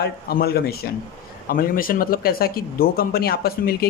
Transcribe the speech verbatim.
Amalgamation. Amalgamation मतलब कैसा कि दो कंपनी आपस में मिलके